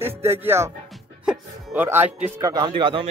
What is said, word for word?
Tips देखिए आप। और आज टिप्स का काम दिखाता हूँ।